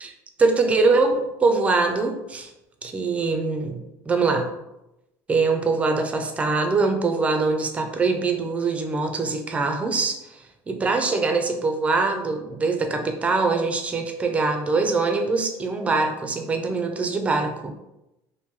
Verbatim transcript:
Tortugueiro é o povoado que, vamos lá, é um povoado afastado, é um povoado onde está proibido o uso de motos e carros. E para chegar nesse povoado, desde a capital, a gente tinha que pegar dois ônibus e um barco, cinquenta minutos de barco.